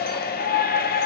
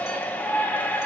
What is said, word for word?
(no speech)